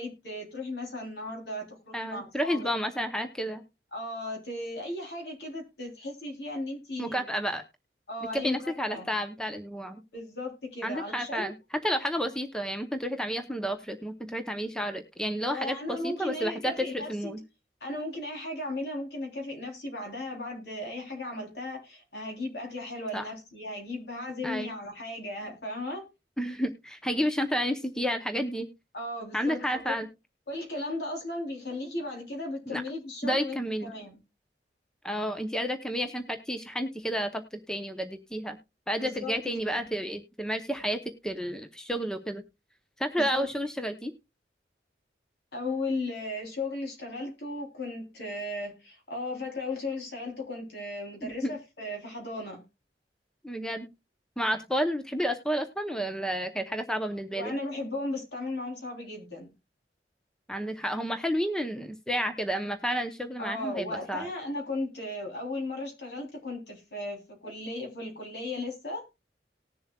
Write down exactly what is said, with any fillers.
ت- تروحي مثلا النهارده تخرجي آه. مع تروحي سبا صحابك مثلا، حاجات كده، اه ت... اي حاجه كده ت- تحسي فيها ان انتي مكافأة بقى، اه بتكافئي اي نفسك على مكافأة. التعب بتاع الأسبوع. بالظبط كده عندك حق علشان فعلا، حتى لو حاجة بسيطة، يعني ممكن تروحي تعملي أصلا ضوافرك، ممكن تروحي تعملي شعرك، يعني لو اه حاجات انا بسيطة ممكن بس اجي بحسها اكافئ بتفرق في نفسي. المود. انا ممكن اي حاجه اعملها ممكن اكافئ نفسي بعدها، بعد اي حاجه عملتها هجيب اكله حلوه صح. لنفسي، هجيب هعزمني أي. على حاجه، فاهمه؟ هجيب الشنطة اللي أنا نفسي فيها، الحاجات دي. اه عندك بالظبط. حق فكل فعلا. كل الكلام ده اصلا بيخليكي بعد كده لا، بتكملي في الشغل تقدري وانتي تكملي. تمام. اه، انتي قادرة تكملي عشان خدتي شحنتي كده طاقتك تاني وجددتيها، فقادرة ترجعي بالظبط تاني بقى كده. تبقي تمارسي حياتك ال- في الشغل وكده. فاكرة بقى أول بالظبط. شغل اشتغلتيه؟ اول آه، شغل اشتغلته كنت اه آه، فاكره اول شغل اشتغلته كنت آه، مدرسه في في حضانه. بجد؟ مع أطفال؟ بتحبي الأطفال أصلا ولا كانت حاجة صعبة بالنسبة وانا لك؟ بحبهم بس التعامل معاهم صعب جدا. عندك حق، هما حلوين من ساعة كده، أما فعلا الشغل معاهم اه هيبقى وقتها صعب. انا كنت آه، اول مره اشتغلت كنت في في كليه في الكليه لسه.